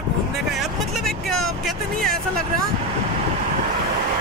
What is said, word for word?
घूमने का यार, मतलब एक कहते नहीं है, ऐसा लग रहा